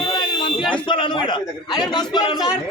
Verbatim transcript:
ఆయన